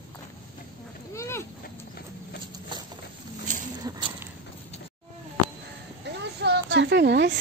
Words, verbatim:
Capek guys.